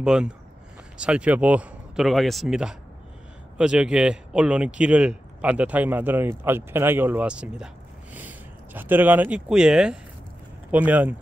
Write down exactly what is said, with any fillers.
한번 살펴보도록 하겠습니다. 어저께 올라오는 길을 반듯하게 만들어 아주 편하게 올라왔습니다. 자, 들어가는 입구에 보면